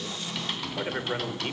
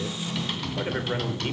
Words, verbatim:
Like if it ran on deep.